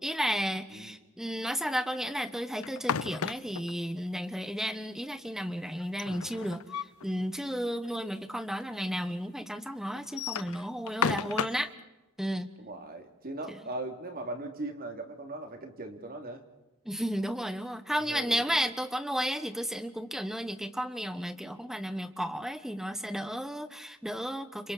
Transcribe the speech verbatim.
Ý là, ừm, nói sao ta, có nghĩa là tôi thấy tôi chơi kiểng ấy thì dành thời gian, ý là khi nào mình rảnh mình ra mình chill được. Ừm, chứ nuôi mấy cái con đó là ngày nào mình cũng phải chăm sóc nó chứ không là nó hôi ơi là hôi luôn á. Ừ. Đúng rồi, chứ nó Chứ- ờ, nếu mà bà nuôi chim là gặp mấy con đó là phải canh chừng tụi nó nữa. đúng rồi đúng rồi, không nhưng mà nếu Ừ. mà tôi có nuôi ấy thì tôi sẽ cũng kiểu nuôi những cái con mèo mà kiểu không phải là mèo cỏ ấy thì nó sẽ đỡ đỡ có cái